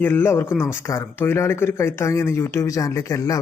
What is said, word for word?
എല്ലാവർക്കും നമസ്കാരം. തൊഴിലാളിക്കൊരു കൈത്താങ്ങി എന്ന യൂട്യൂബ് ചാനലിലേക്ക് എല്ലാ